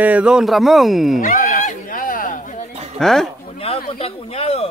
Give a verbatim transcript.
Eh, don Ramón. ¿Eh? Cuñado contra cuñado.